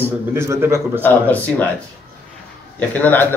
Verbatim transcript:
بالنسبه لده باكل برسيم اه برسيم عادي. لكن انا عادي